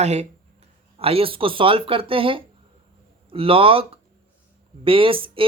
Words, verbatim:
है। आइए इसको सॉल्व करते हैं। Log base